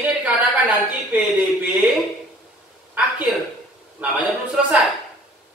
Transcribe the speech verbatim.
Ini dikatakan nanti P D P akhir, namanya belum selesai.